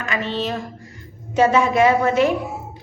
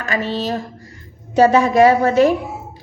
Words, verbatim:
आणि त्या धाग्यामध्ये